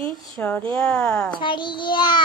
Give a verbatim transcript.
小亮，小亮。